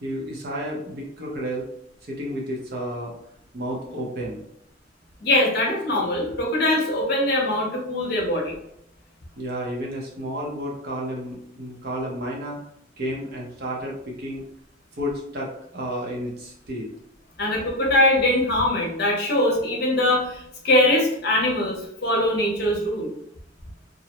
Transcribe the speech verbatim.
He, he saw a big crocodile sitting with its uh, mouth open. Yes, that is normal. Crocodiles open their mouth to cool their body. Yeah, even a small boat called a, mm, called a mina came and started picking food stuck uh, in its teeth. And the crocodile didn't harm it. That shows even the scariest animals follow nature's rule.